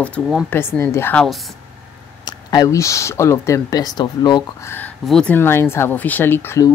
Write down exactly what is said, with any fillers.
to one person in the house. I wish all of them best of luck. Voting lines have officially closed.